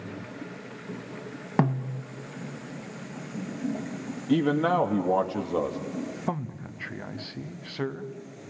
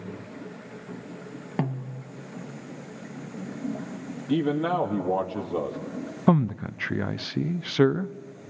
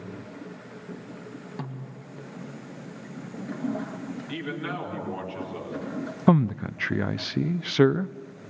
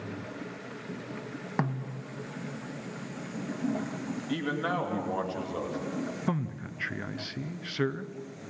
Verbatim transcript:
Even now he watches us. From the country, I see, sir.